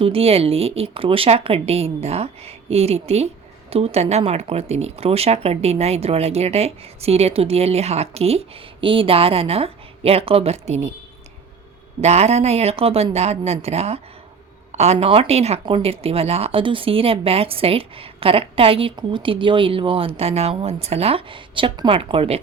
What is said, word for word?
ತುದಿಯಲ್ಲಿ ಈ ಕ್ರೋಶಾ ಕಡ್ಡಿಯಿಂದ ಈ ರೀತಿ ತೂತನ್ನು ಮಾಡ್ಕೊಳ್ತೀನಿ. ಕ್ರೋಶಾ ಕಡ್ಡಿನ ಇದರೊಳಗಡೆ ಸೀರೆ ತುದಿಯಲ್ಲಿ ಹಾಕಿ ಈ ದಾರನ ಎಳ್ಕೊಬರ್ತೀನಿ. ದಾರನ ಎಳ್ಕೊಬಂದಾದ ನಂತರ ಆ ನಾಟ್ ಏನು ಹಾಕ್ಕೊಂಡಿರ್ತೀವಲ್ಲ ಅದು ಸೀರೆ ಬ್ಯಾಕ್ ಸೈಡ್ ಕರೆಕ್ಟಾಗಿ ಕೂತಿದೆಯೋ ಇಲ್ವೋ ಅಂತ ನಾವು ಒಂದು ಸಲ ಚೆಕ್ ಮಾಡ್ಕೊಳ್ಬೇಕು.